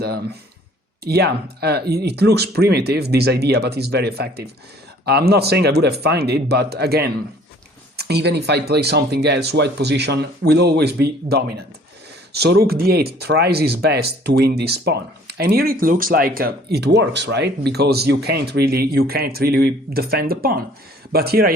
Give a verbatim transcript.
um, yeah, uh, it, it looks primitive, this idea, but it's very effective. I'm not saying I would have found it, but again, even if I play something else, white position will always be dominant. So rook d eight tries his best to win this pawn. And here it looks like uh, it works, right? Because you can't really you can't really defend the pawn. But here I